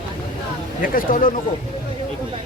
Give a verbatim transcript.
एकच स्टॉलवर नको.